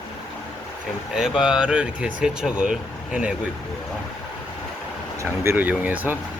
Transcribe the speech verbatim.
지금 에바를 이렇게 세척을 해내고 있고요. 장비를 이용해서